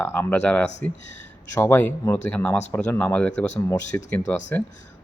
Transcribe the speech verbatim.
আমরা যারা আছি সবাই মূলত এখানে নামাজ পড়ার জন্য নামাজ দেখতে পাচ্ছেন মসজিদ কিন্তু আছে।